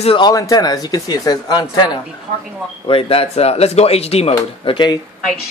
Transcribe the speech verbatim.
This is all antenna. As you can see, it says antenna. Wait, that's uh let's go H D mode, okay?